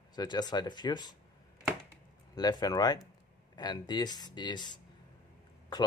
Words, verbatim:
So just like the fuse, left and right, and this is